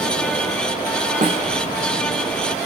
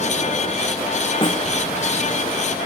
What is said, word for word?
(no speech)